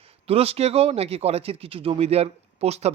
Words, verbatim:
তুরস্কেকেও নাকি করাচির কিছু জমি দেওয়ার প্রস্তাব